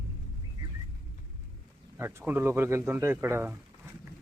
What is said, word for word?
నడుచుకుంటూ లోపలికి వెళ్తుంటే ఇక్కడ